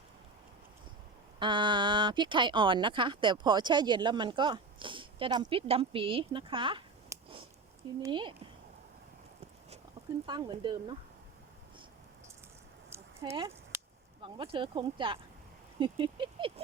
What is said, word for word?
พริกไทยอ่อนนะคะแต่พอแช่เย็นแล้วมันก็จะดำปิดดำปีนะคะทีนี้เอาขึ้นตั้งเหมือนเดิมเนาะโอเคหวังว่าเธอคงจะ